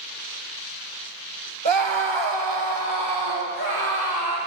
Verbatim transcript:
(no speech)